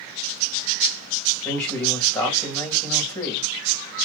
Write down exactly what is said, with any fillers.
Ring shooting was stopped in nineteen oh three.